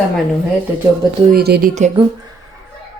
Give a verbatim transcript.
સામાનું હે તો જો બધું રેડી થઈ ગયું